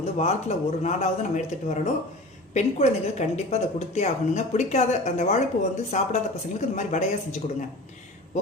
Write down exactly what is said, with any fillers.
வந்து வாரத்தில் ஒரு நாளாவது நம்ம எடுத்துகிட்டு வரணும். பெண் குழந்தைகள் கண்டிப்பாக அதை கொடுத்தே ஆகணுங்க. பிடிக்காத அந்த வாழைப்பூ வந்து சாப்பிடாத பசங்களுக்கு இந்த மாதிரி வடையாக செஞ்சு கொடுங்க.